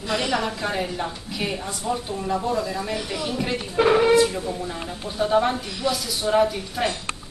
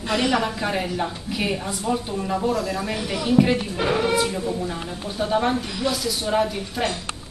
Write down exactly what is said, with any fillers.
Mariella Laccarella, che ha svolto un lavoro veramente incredibile nel Consiglio Comunale, ha portato avanti due assessorati, tre